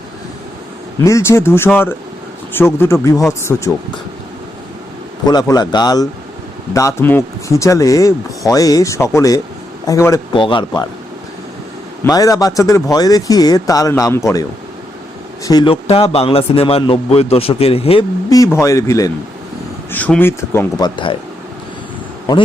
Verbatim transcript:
নীলছে ধূসর চোখ দুটো, বিভৎস চোখ, ফোলা ফোলা গাল, দাঁত মুখ খিঁচালে ভয়ে সকলে একেবারে পগার পার। মায়েরা বাচ্চাদের ভয় দেখিয়ে তার নাম করেও। সেই লোকটা বাংলা সিনেমার নব্বই দশকের হেভি ভয়ের ভিলেন সুমিত গঙ্গোপাধ্যায়।